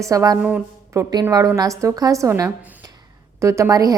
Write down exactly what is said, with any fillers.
સવારનું પ્રોટીનવાળો નાસ્તો ખાશો ને તો તમારી